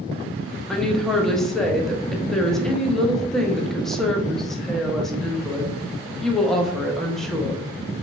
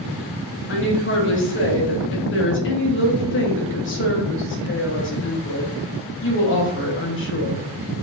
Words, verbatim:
I need hardly say that if there is any little thing that could serve Miss Hale as an invalid, you will offer it, I'm sure.